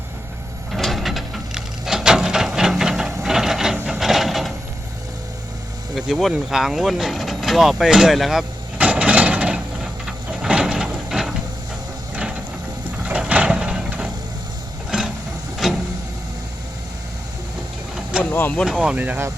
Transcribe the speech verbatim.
ก็จะวนขางวนรอบไปเรื่อยแล้วครับวนอ้อมวนอ้อมนี่นะครับ